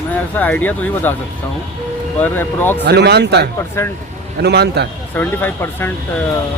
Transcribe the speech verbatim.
मैं ऐसा आइडिया तो नहीं बता सकता हूँ, पर approx अनुमानता percent अनुमानता seventy five percent